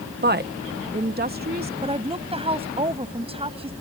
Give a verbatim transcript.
But industries, but I've looked the house over from top to